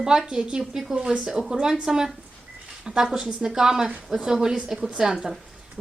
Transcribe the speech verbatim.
Собаки, які опікувалися охоронцями, а також лісниками оцього ліс-екоцентр.